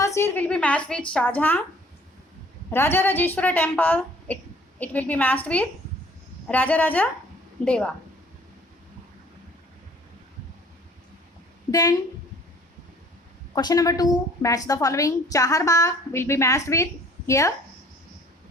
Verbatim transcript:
Masjid will be matched with Shah Jahan. Raja Rajeshwara temple, it, it will be matched with Raja Raja Deva. Then question number two, match the following. Chahar Bagh will be matched with here